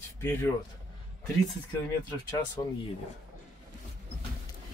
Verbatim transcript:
Вперед! тридцать километров в час он едет.